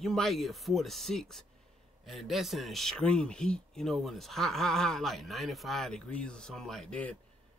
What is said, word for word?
you might get forty-six, and that's in extreme heat, you know, when it's hot, hot, hot, like ninety-five degrees or something like that.